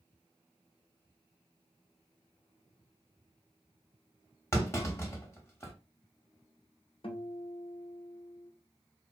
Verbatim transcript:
(no speech)